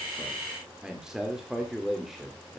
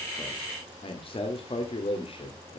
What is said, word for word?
and satisfied relationship